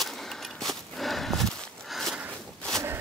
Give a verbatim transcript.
(no speech)